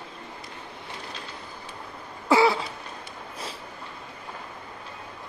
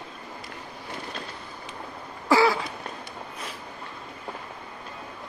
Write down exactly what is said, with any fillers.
(no speech)